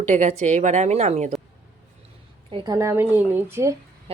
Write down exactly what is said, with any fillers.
ফুটে গেছে, এবারে আমি নামিয়ে দেবো। এখানে আমি নিয়ে নিয়েছি